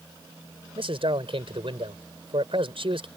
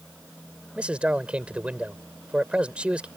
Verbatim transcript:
Missus Darling came to the window, for at present she was